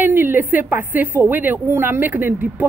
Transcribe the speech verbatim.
Any laissez passer for where they wanna make them deport